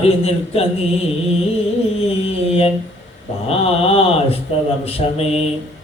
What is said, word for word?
നിൽക്ക നീയൻ ബാഷ്പവംശമേ